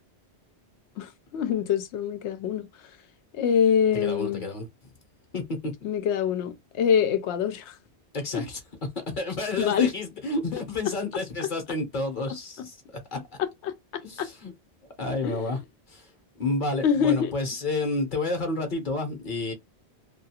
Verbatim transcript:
Entonces solo me queda uno. Te queda uno, te Eh, queda uno. Me queda uno. Eh, Ecuador. Exacto. Los Vale. dijiste pensantes, pensaste en todos. Ay, me va. Vale, bueno, pues em, te voy a dejar un ratito, va. Y